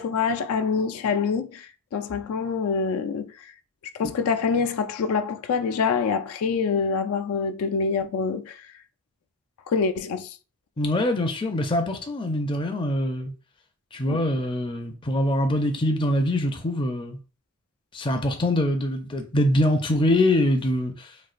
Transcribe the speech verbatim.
entourage, amis, famille. Dans cinq ans, euh, je pense que ta famille, elle sera toujours là pour toi déjà, et après, euh, avoir euh, de meilleures euh, connaissances. Ouais, bien sûr, mais c'est important, hein, mine de rien. Euh, tu vois, euh, pour avoir un bon équilibre dans la vie, je trouve, euh, c'est important de- de- de- d'être bien entouré et de,